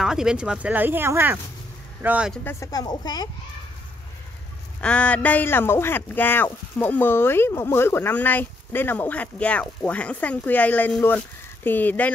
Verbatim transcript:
Đó thì bên trường hợp sẽ lấy theo ha. Rồi chúng ta sẽ qua mẫu khác. À, đây là mẫu hạt gạo, mẫu mới, mẫu mới của năm nay. Đây là mẫu hạt gạo của hãng Sunquia Island luôn. Thì đây